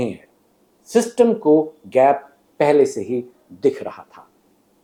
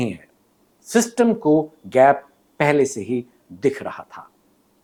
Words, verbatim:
System को gap पहले से ही दिख रहा था।